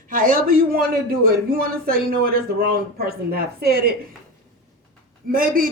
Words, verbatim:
However you want to do it. If you want to say, you know what, that's the wrong person to have said it, maybe